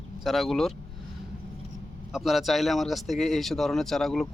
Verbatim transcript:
চারাগুলোর। আপনারা চাইলে আমার কাছ থেকে এই ধরনের চারাগুলো